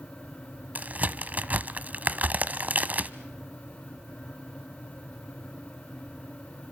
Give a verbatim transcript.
(no speech)